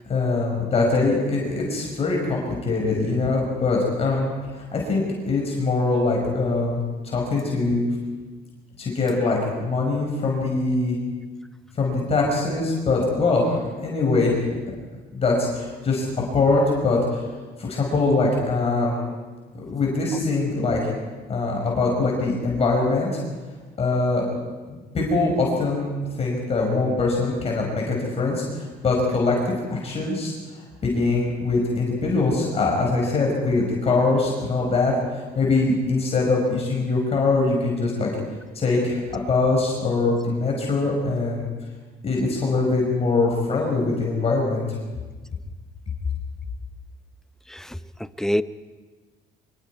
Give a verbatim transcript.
um, that they, it, it's very complicated, you know. But um, I think it's more like um, something to to get like money from the from the taxes. But well, anyway, that's just a part. But for example, like uh, with this thing, like uh, about like the environment, uh, people often think that one person cannot make a difference, but collective actions, beginning with individuals, uh, as I said, with the cars and all that. Maybe instead of using your car, you can just like take a bus or the metro, and it- it's a little bit more friendly with the environment. Okay.